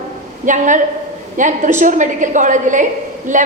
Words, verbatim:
ഞങ്ങൾ ഞാൻ തൃശ്ശൂർ മെഡിക്കൽ കോളേജിലെ